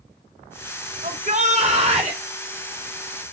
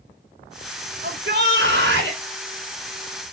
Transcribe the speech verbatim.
Oh God!